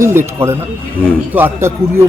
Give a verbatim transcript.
late করে না, তো আটটা কুড়িও